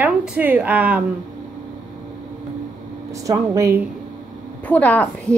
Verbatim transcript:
going to um, strongly put up here